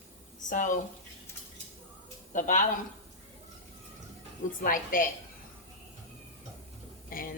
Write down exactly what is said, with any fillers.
So the bottom looks like that. And